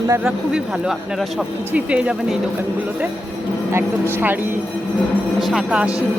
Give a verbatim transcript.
দোকানদাররা খুবই ভালো, আপনারা সব কিছুই পেয়ে যাবেন এই দোকানগুলোতে। একদম শাড়ি, শাঁখা, সিঁদুর